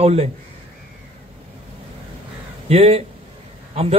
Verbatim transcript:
ये